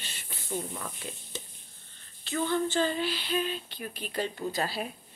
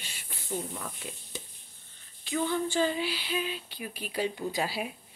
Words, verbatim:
फूल market. क्यों हम जा रहे हैं? क्योंकि कल पूजा है